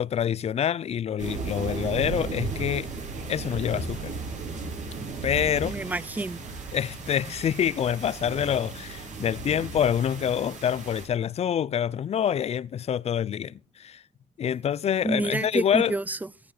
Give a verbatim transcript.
lo tradicional y lo, lo verdadero es que eso no lleva azúcar. Pero, me imagino. Este, sí, con el pasar de lo, del tiempo, algunos que optaron por echarle azúcar, otros no, y ahí empezó todo el dilema. Y entonces, bueno, Mira esto qué igual, curioso.